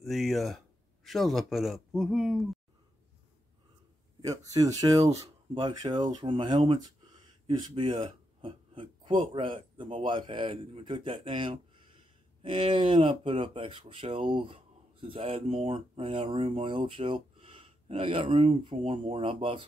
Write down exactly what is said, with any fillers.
the uh, shells I put up. Woohoo! Yep, see the shells, black shells from my helmets. Used to be a, a, a quilt rack that my wife had, and we took that down. And I put up extra shelves since I had more. Ran out of room on the old shelf. And I got room for one more, and I bought